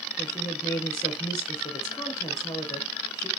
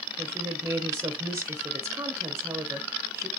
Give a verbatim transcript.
When she had made herself mistress of its contents, however, she